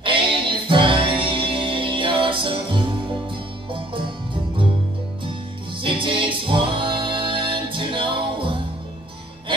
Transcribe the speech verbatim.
Ain't it funny you're so blue? 'Cause it takes one to know one.